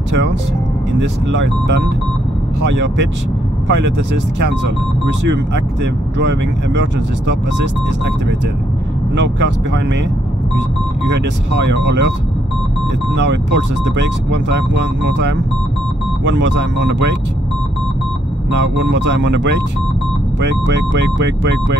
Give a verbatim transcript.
turns in this light bend, higher pitch, pilot assist cancelled. Resume active driving, emergency stop assist is activated. No cars behind me. You, you hear this higher alert. It, now it pulses the brakes one time, one more time, one more time on the brake. Now one more time on the brake. Brake, brake, brake, brake, brake, brake.